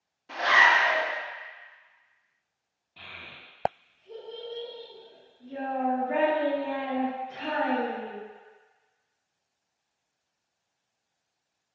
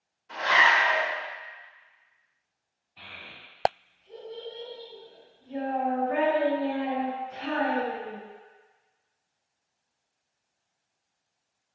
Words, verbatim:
You're running out of time.